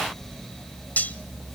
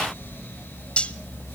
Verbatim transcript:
(no speech)